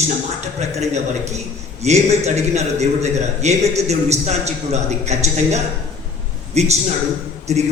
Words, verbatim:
ఇచ్చిన మాట ప్రకారంగా వారికి ఏమైతే అడిగినారో దేవుడి దగ్గర, ఏమైతే దేవుడు ఇస్తా అని చెప్పాడో అది ఖచ్చితంగా ఇచ్చినాడు. తిరిగి